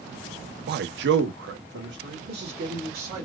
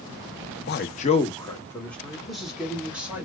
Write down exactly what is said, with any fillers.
By Jove, cried Thunderstrike, this is getting exciting.